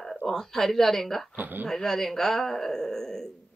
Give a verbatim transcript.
ntari rarenga ntari rarenga